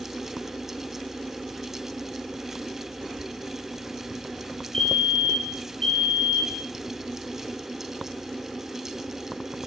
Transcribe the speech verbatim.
(no speech)